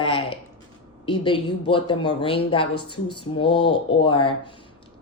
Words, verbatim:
that either you bought them a ring that was too small, or